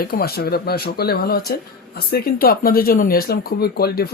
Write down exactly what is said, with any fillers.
আশা করি আপনারা সকলে ভালো আছেন। আজকে কিন্তু আপনাদের জন্য নিয়ে আসলাম খুবই কোয়ালিটি